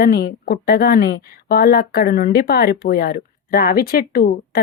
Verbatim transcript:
అని కుట్టగానే వాళ్ళు అక్కడ నుండి పారిపోయారు. రావి చెట్టు